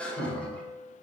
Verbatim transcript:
(no speech)